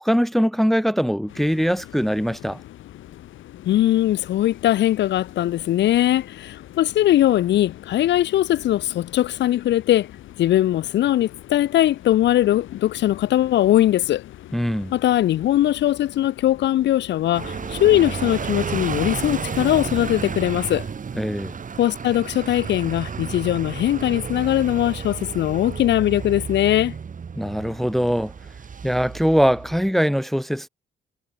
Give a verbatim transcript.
他の人の考え方も受け入れやすくなりました。うーん、そういった変化があったんですね。おっしゃるように、海外小説の率直さに触れて、自分も素直に伝えたいと思われる読者の方は多いんです。うん。また、日本の小説の共感描写は、周囲の人の気持ちに寄り添う力を育ててくれます。ええ。こうした読書体験が日常の変化につながるのも小説の大きな魅力ですね。なるほど。いやー、今日は海外の小説